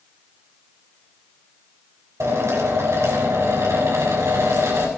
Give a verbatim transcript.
(no speech)